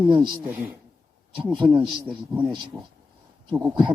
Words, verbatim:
청년 시대를, 청소년 시대를 보내시고 조국